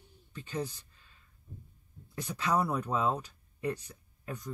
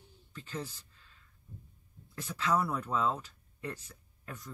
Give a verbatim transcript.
because it's a paranoid world. It's every